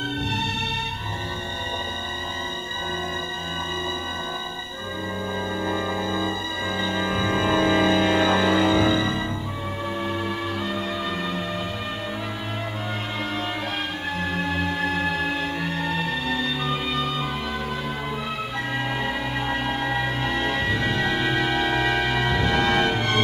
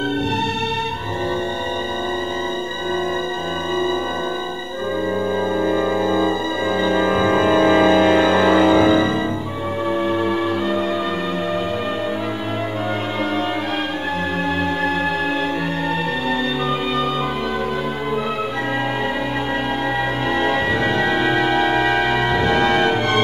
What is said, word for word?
(no speech)